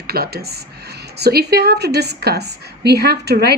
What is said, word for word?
glottis. So if we have to discuss, we have to write